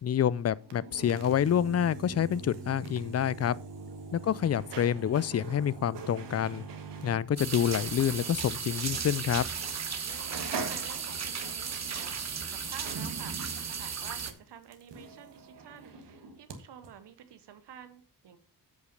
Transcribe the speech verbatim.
นิยมแบบแมปเสียงเอาไว้ล่วงหน้าก็ใช้เป็นจุดอ้างอิงได้ครับแล้วก็ขยับเฟรมหรือว่าเสียงให้มีความตรงกันงานก็จะดูไหลลื่นและก็สมจริงยิ่งขึ้นครับ ค่ะแล้วค่ะถ้าหากว่าอยากจะทำแอนิเมชันดิจิทัลที่ผู้ชมอะมีปฏิสัมพันธ์อย่าง